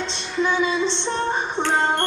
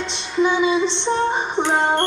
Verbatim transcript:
나는 solo